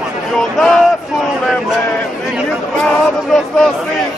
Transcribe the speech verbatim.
You'll not fool them, man. In his father, no